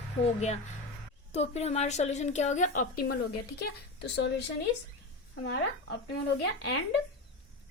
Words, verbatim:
हो गया, तो फिर हमारा सॉल्यूशन क्या हो गया, ऑप्टिमल हो गया। ठीक है, तो सॉल्यूशन इज हमारा ऑप्टिमल हो गया एंड